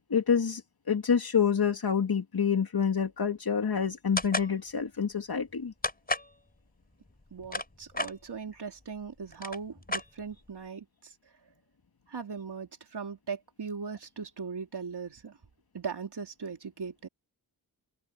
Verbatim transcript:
It is it just shows us how deeply influencer culture has embedded itself in society. What's also interesting is how different nights have emerged from tech viewers to storytellers, dancers to educators.